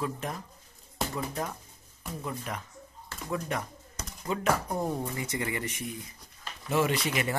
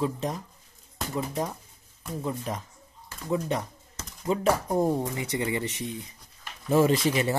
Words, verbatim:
गुड्डा गुड्डा गुड्डा गुड्डा गुड्डा। ओ नीचे गिर गया ऋषि। लो ऋषि खेलेगा।